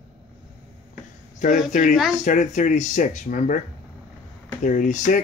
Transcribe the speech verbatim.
Start at thirty. Start at thirty-six. Remember, thirty-six.